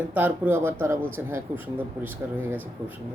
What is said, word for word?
তারপরে আবার তারা বলছেন হ্যাঁ খুব সুন্দর পরিষ্কার হয়ে গেছে, খুব সুন্দর।